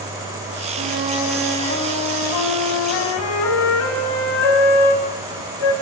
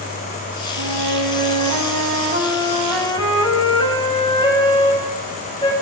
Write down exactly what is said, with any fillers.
(no speech)